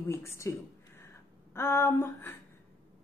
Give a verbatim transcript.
weeks too. Um,